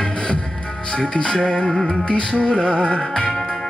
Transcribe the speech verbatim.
Se ti senti sola